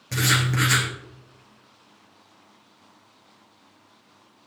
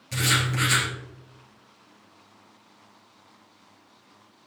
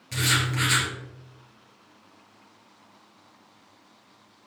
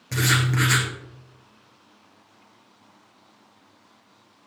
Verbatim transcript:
(no speech)